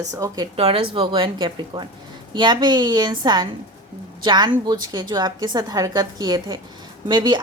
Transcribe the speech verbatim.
Okay, taurus, Virgo and Capricorn. यहाँ पे ये इंसान जानबूझ के जो आपके साथ हरकत किए थे, मे बी